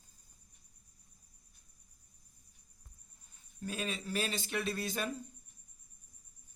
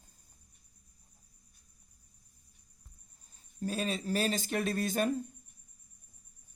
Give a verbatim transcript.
main main scale division,